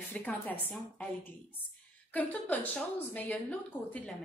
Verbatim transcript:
fréquentation à l'Église. Comme toute bonne chose, mais il y a l'autre côté de la